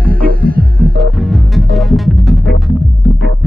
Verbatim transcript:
(no speech)